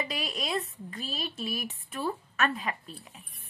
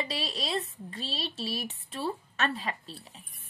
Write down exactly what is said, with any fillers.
day is greed leads to unhappiness.